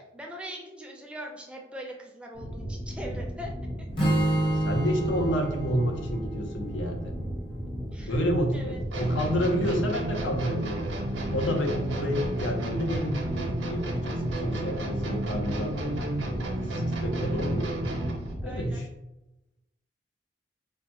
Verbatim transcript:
Ben oraya gidince üzülüyorum işte hep böyle kızlar olduğu için çevrede. Sen de işte onlar gibi olmak için gidiyorsun bir yerde. Böyle motive. Evet. O kaldırabiliyorsa ben de kaldırabiliyorum. O da böyle yani bunu benim öyle düşün.